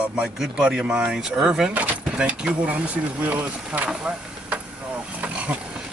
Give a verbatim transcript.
Uh, my good buddy of mine's, Irvin. Thank you. Hold on, let me see this wheel is kind of flat. Oh.